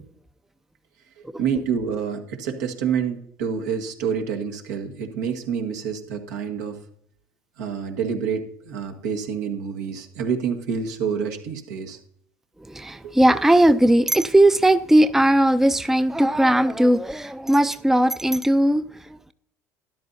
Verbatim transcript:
Me too. Uh, it's a testament to his storytelling skill. It makes me misses the kind of uh, deliberate uh, pacing in movies. Everything feels so rushed these days. Yeah, I agree. It feels like they are always trying to cram too much plot into